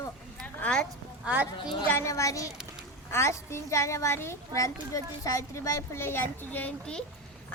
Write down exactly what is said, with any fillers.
आज आज तीन जानेवारी आज तीन जानेवारी क्रांतीज्योती सावित्रीबाई फुले यांची जयंती